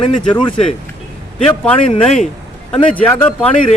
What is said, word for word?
પાણીની જરૂર છે તે પાણી નહીં અને જ્યાં આગળ પાણી